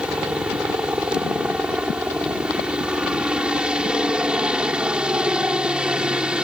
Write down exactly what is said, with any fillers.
(no speech)